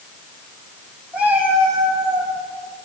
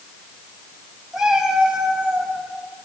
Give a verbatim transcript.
(no speech)